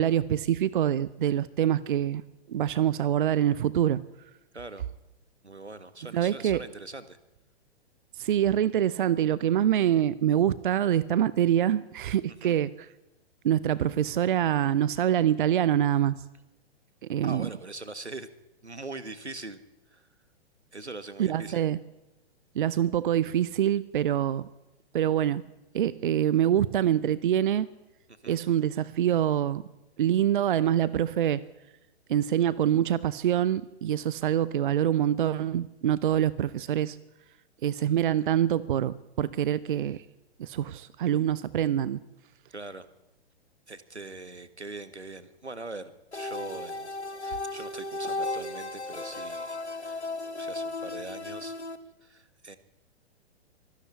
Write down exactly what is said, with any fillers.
específico de, de los temas que vayamos a abordar en el futuro. Claro, muy bueno. Suena, suena, que, suena interesante. Sí, es re interesante, y lo que más me, me gusta de esta materia es que nuestra profesora nos habla en italiano nada más. Eh, ah, bueno, pero eso lo hace muy difícil. Eso lo hace muy lo difícil. Hace, lo hace un poco difícil, pero, pero bueno, eh, eh, me gusta, me entretiene, uh-huh. Es un desafío lindo, además la profe enseña con mucha pasión y eso es algo que valoro un montón. No todos los profesores eh, se esmeran tanto por, por querer que sus alumnos aprendan. Claro, este, qué bien, qué bien. Bueno, a ver, yo, yo no estoy cursando actualmente, pero sí, ya hace un par de años. Eh,